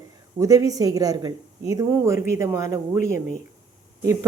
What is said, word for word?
உதவி செய்கிறார்கள். இதுவும் ஒரு விதமான ஊழியமே. இப்போ